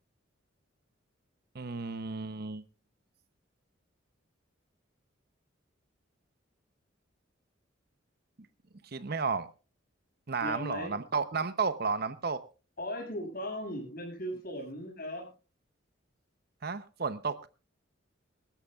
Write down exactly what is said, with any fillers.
음,คิดไม่ออกน้ำเหยอมไหมรอน้ำตกน้ำตกเหรอน้ำตกโอ้ยถูกต้องมันคือฝนครับฮะฝนตก